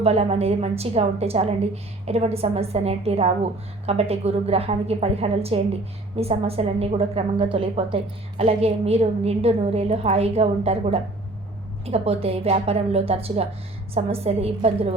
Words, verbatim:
బలం అనేది మంచిగా ఉంటే చాలండి, ఎటువంటి సమస్య అనేవి రావు. కాబట్టి గురుగ్రహానికి పరిహారాలు చేయండి, మీ సమస్యలన్నీ కూడా క్రమంగా తొలగిపోతాయి. అలాగే మీరు నిండు నూరేళ్ళు హాయిగా ఉంటారు కూడా. ఇకపోతే వ్యాపారంలో తరచుగా సమస్యలు, ఇబ్బందులు